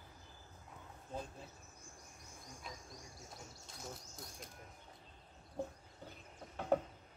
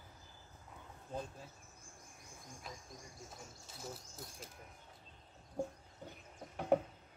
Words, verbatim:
wall plank included between those two structures.